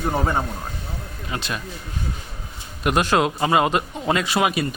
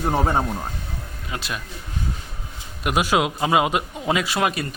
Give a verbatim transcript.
হবে না মনে হয়। আচ্ছা, তো দর্শক আমরা অনেক সময় কিন্তু